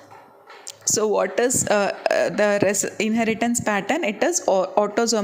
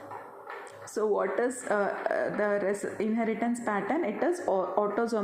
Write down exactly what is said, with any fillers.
So what is uh, uh, the res- inheritance pattern? It is autosomal